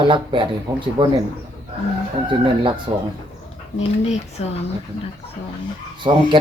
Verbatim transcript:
หลักแปดนี่ผมสิบ่เน้นผมสิเน้นหลักสองเน้นเลขสองหลักสองสองเจ็ด